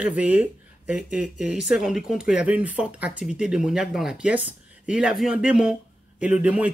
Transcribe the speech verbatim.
réveillé et, et, et il s'est rendu compte qu'il y avait une forte activité démoniaque dans la pièce et il a vu un démon et le démon